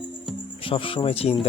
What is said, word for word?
সবসময় চিন্তা